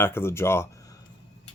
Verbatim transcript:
back of the jaw.